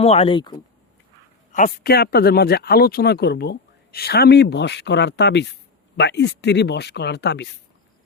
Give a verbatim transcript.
আসসালামু আলাইকুম। আজকে আপনাদের মাঝে আলোচনা করব স্বামী বশ করার তাবিজ বা স্ত্রী বশ করার তাবিজ।